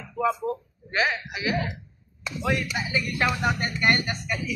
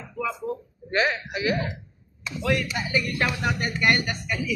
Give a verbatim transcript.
Guwapo. Yeah, yeah. Oy, lagi shoutout din kayo das kanina.